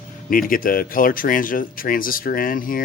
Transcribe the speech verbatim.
Need to get the color trans transistor in here.